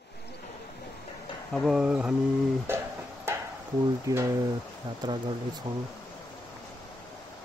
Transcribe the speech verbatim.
अब हामी पुलतिर यात्रा गर्दैछौँ।